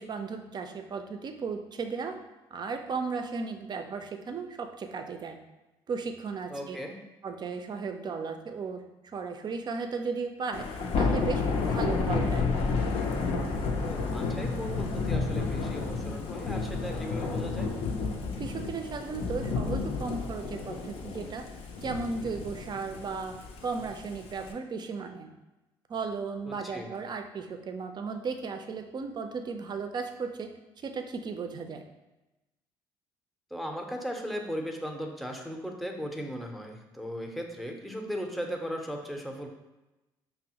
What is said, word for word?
বান্ধব চাষের পদ্ধতি পৌঁছে দেওয়া আর কম রাসায়নিক ব্যবহার শেখানো সবচেয়ে কাজে দেয়। প্রশিক্ষণ আছে, ওকে। পর্যায়ে সহায়ক দল আছে ও সরাসরি সহায়তা যদি পায় তাহলে বেশ ভালো ফল দেয়। তো মাঠে কোন পদ্ধতি আসলে বেশি অনুসরণ করে আর সেটা কিভাবে বোঝা যায়? কৃষকেরা সাধারণত সহজ ও কম খরচের পদ্ধতি যেটা, যেমন জৈব সার বা কম রাসায়নিক ব্যবহার বেশি মানে। ফলন, বুঝছি। বাজার দর আর কৃষকের মতামত দেখে আসলে কোন পদ্ধতি ভালো কাজ করছে সেটা ঠিকই বোঝা যায়। তো আমার কাছে আসলে পরিবেশ বান্ধব চাষ শুরু করতে কঠিন মনে হয়। তো এক্ষেত্রে কৃষকদের উৎসাহিত করার সবচেয়ে সফল